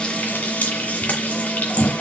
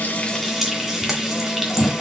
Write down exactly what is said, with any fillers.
(no speech)